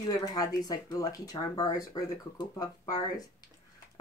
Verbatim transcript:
you ever had these, like the Lucky Charm bars or the Cocoa Puff bars?